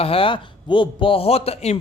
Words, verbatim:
है वो बहुत